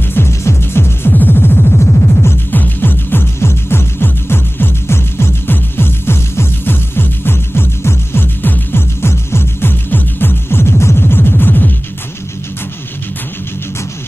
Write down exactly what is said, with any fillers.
(no speech)